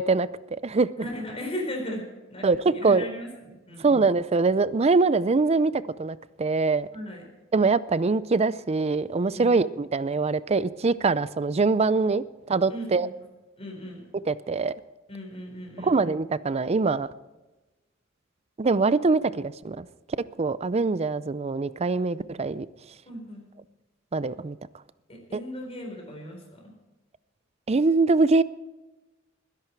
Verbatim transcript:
てなくて。はいはい。なんそう、か結構、いろいろありますね。うんそうなんですよね。ず前まで全然見たことなくて、うん。はい。でもやっぱ人気だし、面白いうん。みたいな言われて、いちいからその順番に辿うんってうん。うんうん。見てて、うんうんうんどこまで見たかな今、でも割と見た気がします。結構、アベンジャーズのにかいめぐらいうん。はいはい。までは見たかな。え、エえ、ンドゲームとか見ました？エンドゲーム